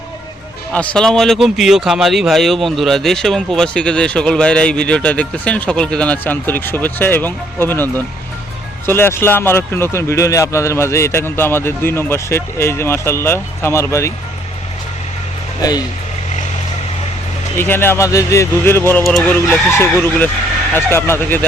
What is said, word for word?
আসসালামু আলাইকুম প্রিয় খামারি ভাই ও বন্ধুরা, দেশ এবং প্রবাস থেকে যে সকল ভাইরা এই ভিডিওটা দেখতেছেন সকলকে জানাচ্ছি আন্তরিক শুভেচ্ছা এবং অভিনন্দন। চলে আসলাম আরও একটি নতুন ভিডিও নিয়ে আপনাদের মাঝে। এটা কিন্তু আমাদের দুই নম্বর সেট। এই যে মাশাআল্লাহ খামার বাড়ি। এই এইখানে আমাদের যে দুধের বড় বড় গরুগুলো আছে সেই গরুগুলো আজকে আপনাদেরকে